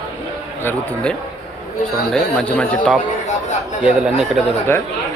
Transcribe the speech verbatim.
జరుగుతుంది. చూడండి మంచి మంచి టాప్ గేదెలు అన్నీ ఇక్కడే దొరుకుతాయి.